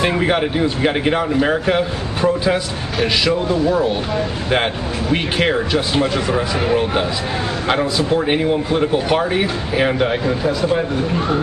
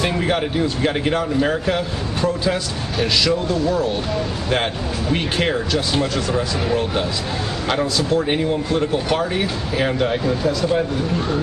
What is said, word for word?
thing we got to do is we got to get out in America, protest, and show the world that we care just as much as the rest of the world does. I don't support any one political party, and I can testify to the people who